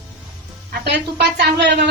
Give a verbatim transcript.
आता हे तुपात चांगलं